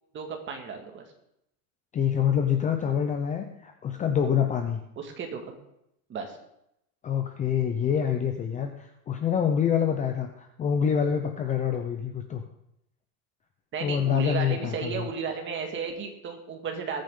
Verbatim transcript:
दो कप पानी डाल दो बस। ठीक है, मतलब जितना चावल डाला है उसका दोगुना पानी। उसके दो कप, बस। ओके, ये आइडिया सही है यार। उसने ना उंगली वाला बताया था, वो उंगली वाले में पक्का गड़बड़ हो गई थी कुछ तो। नहीं वो नहीं, अंदाजा उंगली नहीं हो वाले भी पाया था सही है, वो। उंगली वाले में ऐसे है कि तुम ऊपर से डाल